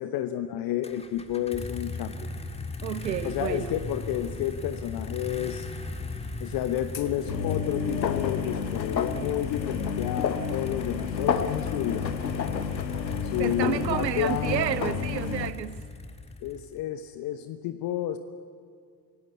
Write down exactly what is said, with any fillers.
Este personaje, el tipo es un cambio. Ok, o sea, bueno. es que, porque es que el personaje es, o sea, Deadpool es otro tipo de muy diferente a todos los demás, todos tienen su vida. Su es también como medio antihéroe, sí, o sea, que es... Es, es, es un tipo...